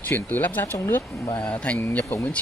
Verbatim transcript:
Chuyển từ lắp ráp trong nước mà thành nhập khẩu nguyên